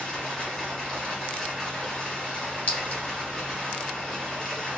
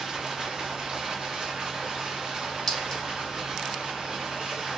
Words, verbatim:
(no speech)